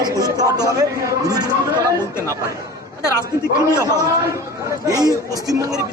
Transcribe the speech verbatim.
ঐক্যবদ্ধভাবে বিরোধী দলকে তারা বলতে না পারে। রাজনীতি কি নিয়ে হওয়া উচিত এই পশ্চিমবঙ্গের